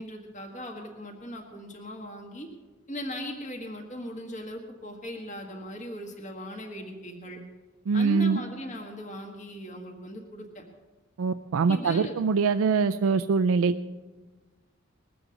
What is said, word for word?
ன்றதுக்காக அவளுக்கு மட்டும் நான் கொஞ்சமா வாங்கி, இந்த நைட் வெடி மட்டும் முடிஞ்ச அளவுக்கு புகை இல்லாத மாரி ஒரு சில வான வேடிக்கைகள், அந்த ம். மாதிரி நான் வந்து வாங்கி அவங்களுக்கு வந்து குடுத்தேன். ஓ! ஆமா. இது தவிர்க்க முடியாத சூ சூழ்நிலை.